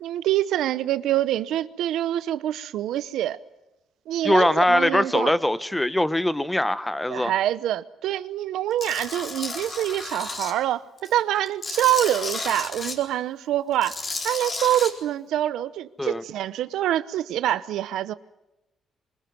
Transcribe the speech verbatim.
你们第一次来这个 building， 对对这个东西又不熟悉，你又让他在那边走来走去，又是一个聋哑孩子。孩子，对你聋哑就已经是一个小孩了，他但凡还能交流一下，我们都还能说话，他连交都不能交流，这这简直就是自己把自己孩子。